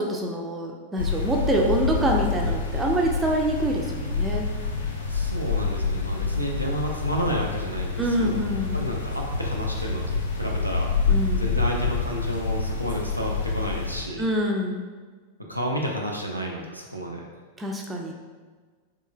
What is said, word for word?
ちょっとその何でしょう、持ってる温度感みたいなのってあんまり伝わりにくいですよね。そうなんですね。まあ、別に電話がつまらないわけじゃないんですけど、多分会って話してるのと比べたら、うん、全然相手の感情もそこまで伝わってこないですし、うん、顔見て話してないのでそこまで。確かに。